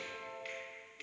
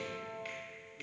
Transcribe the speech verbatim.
(no speech)